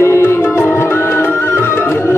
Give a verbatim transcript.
(no speech)